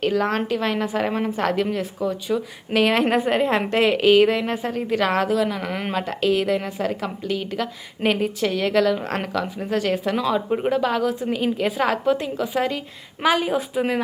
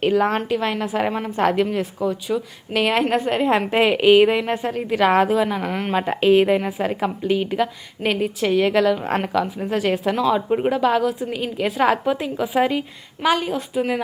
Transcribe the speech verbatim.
ఇలాంటివైనా సరే మనం సాధ్యం చేసుకోవచ్చు. నేనైనా సరే అంతే, ఏదైనా సరే ఇది రాదు అని అన్నాను అనమాట. ఏదైనా సరే కంప్లీట్గా నేను ఇది చేయగలను అన్న కాన్ఫిడెన్స్తో చేస్తాను. అవుట్పుట్ కూడా బాగా వస్తుంది. ఇన్ కేసు రాకపోతే ఇంకోసారి మళ్ళీ వస్తుంది